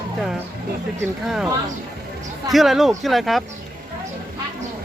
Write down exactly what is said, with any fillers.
จะมาซื้อกินข้าวชื่ออะไรลูกชื่ออะไรครับ